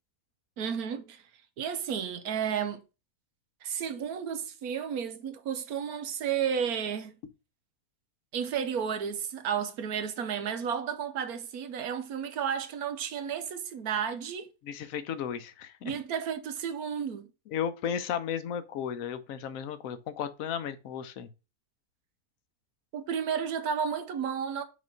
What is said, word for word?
Uhum. E assim, é, segundo os filmes, costumam ser inferiores aos primeiros também, mas o Auto da Compadecida é um filme que eu acho que não tinha necessidade Disse feito dois. de ter feito o segundo. Eu penso a mesma coisa, eu penso a mesma coisa, eu concordo plenamente com você. O primeiro já estava muito bom, não